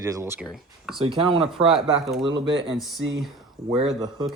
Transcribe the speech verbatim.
It is a little scary. So you kind of want to pry it back a little bit and see where the hook